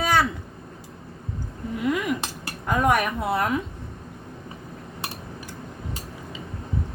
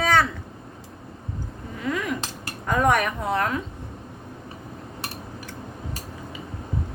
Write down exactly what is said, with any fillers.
เพื่อนอืมอร่อยหอม